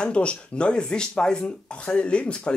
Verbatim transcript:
kann durch neue Sichtweisen auch seine Lebensqualität